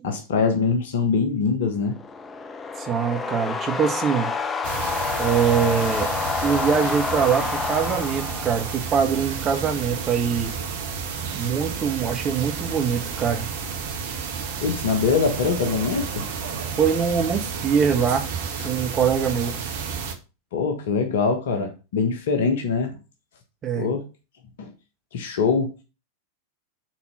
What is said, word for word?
As praias mesmo são bem lindas, né? São, cara, tipo assim, é, eu viajei pra lá pro casamento, cara. Fui padrinho de casamento aí. Muito, achei muito bonito, cara. Eles na beira da praia, casamento? Foi num, num pier lá, com um colega meu. Pô, que legal, cara. Bem diferente, né? É, Pô, que show.